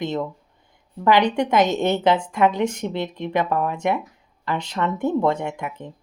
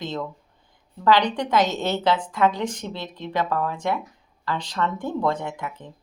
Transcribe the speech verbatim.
প্রিয়। বাড়িতে তাই এই গাছ থাকলে শিবের কৃপা পাওয়া যায় আর শান্তি বজায় থাকে।